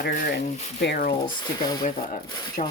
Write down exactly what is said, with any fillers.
and barrels to go with a jar.